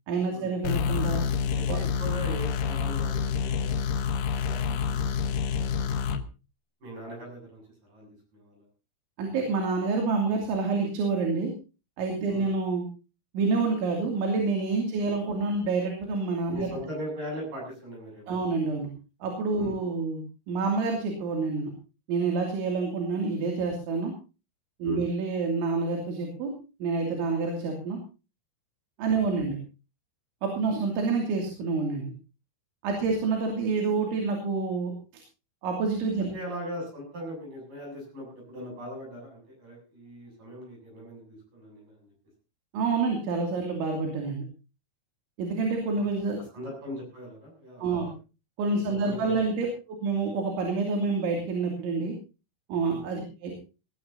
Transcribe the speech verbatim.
అయినా సరే వినకుండా వారు కూడా ఏ సలహాలు మీ నాన్నగారి దగ్గర నుంచి సలహాలు తీసుకునేవాళ్ళా? అంటే మా నాన్నగారు, మా అమ్మగారు సలహాలు ఇచ్చేవారండి. అయితే హ్మ్. నేను వినేవాడిని కాదు. మళ్ళీ నేనేం చేయాలనుకుంటున్నానో డైరెక్ట్‌గా మా మీ నాన్నగారికి సొంత నిర్ణయాలే పాటిస్తుండే మీరెప్పుడు. అవునండి. అవును. అప్పుడు హ్మ్. మా అమ్మగారికి చెప్పేవాడిని నేను. నేను ఇలా చేయాలనుకుంటున్నాను. ఇదే చేస్తాను. హ్మ్. నువ్వెళ్ళి నాన్నగారితో చెప్పు. నేనైతే నాన్నగారికి చెప్పను అనేవాడినండి. అప్పుడు నా సొంతంగా నేను చేసుకునేవాడినండి. అది చేసుకున్న తర్వాత ఏదో ఒకటి నాకు అపోజిట్‌గా అంటే జరుగుతుంది. అలాగా సొంతంగా మీ నిర్ణయాలు తీసుకున్నప్పుడు ఎప్పుడైనా బాధపడ్డారా? అంటే అరే! ఈ సమయంలో ఈ నిర్ణయం ఎందుకు తీసుకున్నాను నేను అని జెప్పేసి. ఆ! అవునండి. చాలా సార్లు బాధపడ్డానండి. ఎందుకంటే కొన్ని ఒక ఒక సందర్భం చెప్పగలరా? యాహ్! ఆ! అలాగా కొన్ని తీసుకున్న సందర్భాల్లో నిర్ణయం అంటే గురించి? మేము ఒక పని మీద మేము బయటికెళ్ళినప్పుడండి ఆహ్, అది హ్మ్.